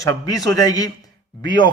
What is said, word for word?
छब्बीस हो जाएगी। बी